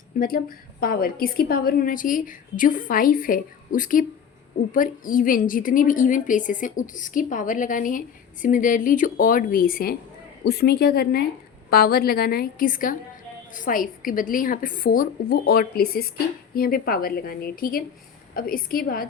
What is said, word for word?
मतलब पावर, किसकी पावर होना चाहिए, जो फाइव है उसके ऊपर इवन, जितने भी इवन प्लेसेस हैं उसकी पावर लगानी है। सिमिलरली जो ऑड वेस हैं उसमें क्या करना है, पावर लगाना है किसका, फाइव के बदले यहाँ पे फोर वो ऑड प्लेसेस की यहाँ पे पावर लगानी है, ठीक है। अब इसके बाद